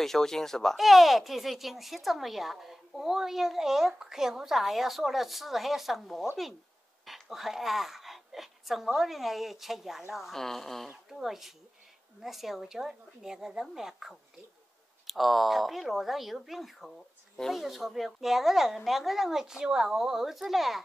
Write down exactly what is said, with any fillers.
退休金是吧？哎，退休金是这么样。我一个客户长也说了吃还生毛病，我啊，生毛病还吃药了，嗯嗯，都要去。那时候叫两个人来苦的，哦，他比老人有病苦，没有钞票。两个人，两个人的计划，我儿子呢，